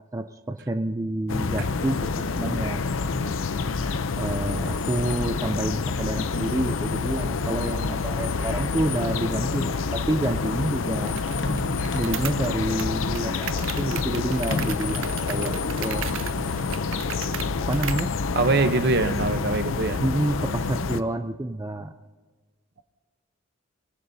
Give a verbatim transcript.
seratus persen diganti gitu cuman ya uh, aku sampaikan kesadaran sendiri gitu. Jadi ya, kalau yang abang yang sekarang tuh udah diganti, tapi gantinya juga belinya dari yang asing gitu, jadi nggak beli yang kayak gitu apa namanya A W gitu ya, A W A W gitu ya, hmm, ke pasar kiloan gitu enggak.